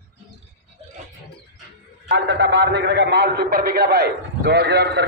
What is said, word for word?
माल टट्टा बाहर निकलेगा, माल सुपर बिक रहा भाई। दो ग्राम